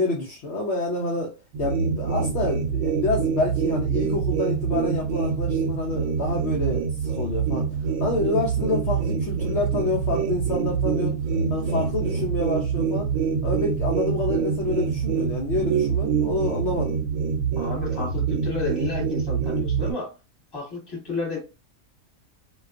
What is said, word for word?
öyle düşünüyorum ama yani hani yani aslında biraz belki yani ilkokuldan itibaren yapılan arkadaşlıklar hani daha böyle sık oluyor falan. Hani üniversitede farklı kültürler tanıyor, farklı insanlar tanıyor, hani farklı düşünmeye başlıyor falan. Ama pek anladığım kadarıyla sen öyle düşünmüyorsun yani. Niye öyle düşünmüyorsun? Onu anlamadım. Abi farklı kültürlerden illa ki insan tanıyorsun ama farklı kültürlerde